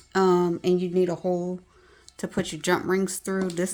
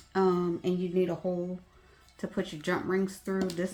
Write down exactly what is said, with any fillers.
um, and you need a hole to put your jump rings through. This